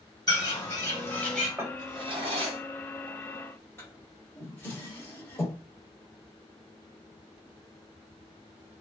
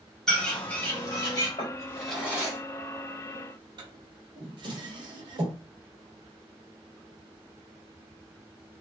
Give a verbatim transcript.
(no speech)